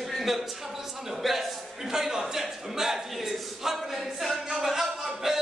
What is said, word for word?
in the tablets and the best. We paid our debt for mad years. Hyphenated sound, now we're out like bears.